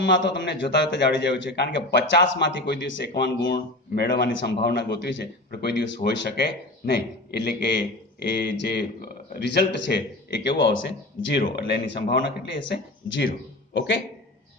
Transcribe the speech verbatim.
માં તો તમને જોતા જોતા જ આવડી જાય છે, કારણ કે પચાસ માંથી કોઈ દિવસ એકાવન ગુણ મેળવવાની સંભાવના ગોતવી છે પણ કોઈ દિવસ હોઈ શકે નહીં, એટલે કે એ જે રિઝલ્ટ છે એ કેવું આવશે? ઝીરો. એટલે એની સંભાવના કેટલી હશે? ઝીરો. ઓકે.